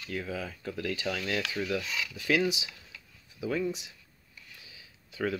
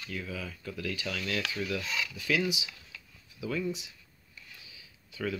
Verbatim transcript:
You've uh, got the detailing there through the, the fins for the wings, through the